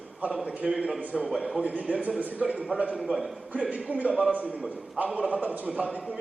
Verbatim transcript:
하다못해 계획이라도 세워봐야 거기에 네 냄새를 색깔이 좀 달라지는 거 아니야. 그래 네 꿈이 다 말할 수 있는 거지. 아무거나 갖다 붙이면 다 네 꿈이